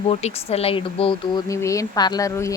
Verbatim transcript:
ಬೋಟಿಕ್ಸ್ ಎಲ್ಲ ಇಡ್ಬೋದು. ನೀವೇನು ಪಾರ್ಲರು